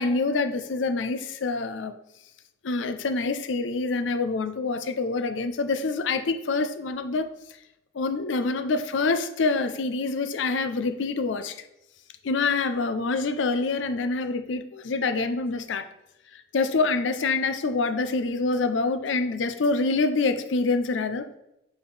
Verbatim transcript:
I knew that this is a nice, uh, uh, it's a nice series, and I would want to watch it over again. So this is, I think, first one of the on uh, one of the first uh, series which I have repeat watched. You know, I have uh, watched it earlier and then I have repeat watched it again from the start, just to understand as to what the series was about and just to relive the experience rather.